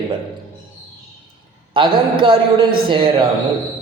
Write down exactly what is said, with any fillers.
அகங்காரியுடன் சேராமல்